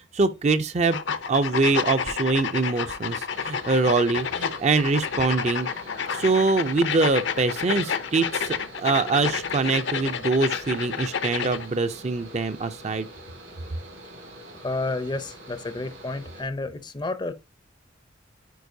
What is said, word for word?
So kids have a way of showing emotions uh, rawly and responding. So with the patience, teach uh, us connect with those feelings instead of brushing them aside. Uh, yes, that's a great point, and uh, it's not a